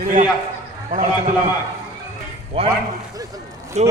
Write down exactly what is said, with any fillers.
One, two.